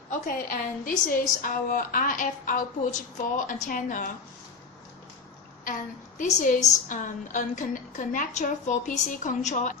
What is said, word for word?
Okay, and this is our R F output for antenna. And this is um, a con connector for P C control.